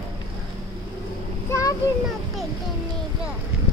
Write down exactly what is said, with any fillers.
チャージのっている。